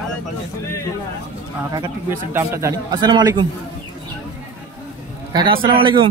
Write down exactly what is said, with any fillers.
কাকা ঠিক বেশের দামটা জানি। আসসালামু আলাইকুম কাকা, আসসালামু আলাইকুম।